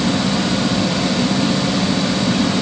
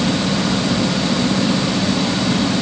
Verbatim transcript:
(no speech)